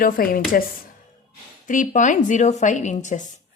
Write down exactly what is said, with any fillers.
zero five inches. three point zero five inches.